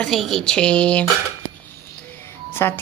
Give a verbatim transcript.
થઈ ગઈ છે સાથે